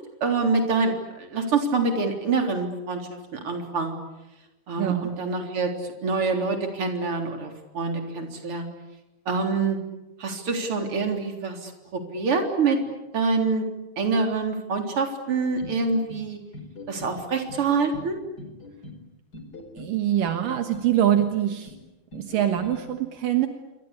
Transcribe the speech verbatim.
Äh, mit dein lass uns mal mit den inneren Freundschaften anfangen, ähm, Ja. und dann nachher jetzt neue Leute kennenlernen oder Freunde kennenzulernen. Ähm, hast du schon irgendwie was probiert mit deinen engeren Freundschaften irgendwie das aufrechtzuerhalten? Ja, also die Leute, die ich sehr lange schon kenne